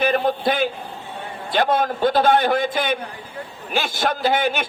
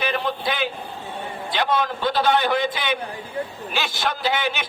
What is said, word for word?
এর মধ্যে যেমন বোধোদয় হয়েছে, নিঃসন্দেহে